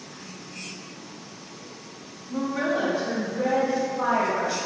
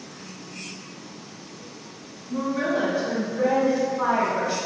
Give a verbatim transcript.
Morillard embrace fireworks.